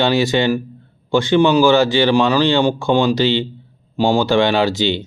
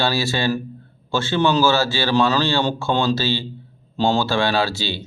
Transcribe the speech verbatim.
জানিয়েছেন পশ্চিমবঙ্গ রাজ্যের মাননীয় মুখ্যমন্ত্রী মমতা ব্যানার্জি।